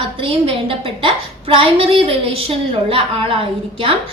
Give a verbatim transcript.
അത്രയും വേണ്ടപ്പെട്ട പ്രൈമറി റിലേഷനിലുള്ള ആളായിരിക്കാം.